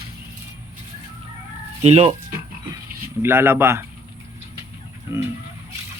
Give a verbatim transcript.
Hilo. Naglalaba. Hmm.